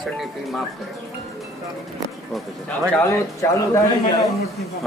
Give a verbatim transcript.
Fee માફ કરે. Okay sir ચાલુ ચાલુ થાય